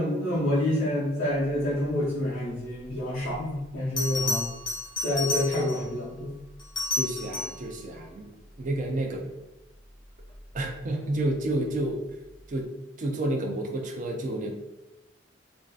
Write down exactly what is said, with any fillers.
恶魔力现在在在在中国基本上已经比较少了，但是啊，在在泰国还比较多。就是啊，就是啊，那个那个，就就就就就坐那个摩托车，就那